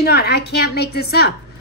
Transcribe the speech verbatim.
on. I can't make this up.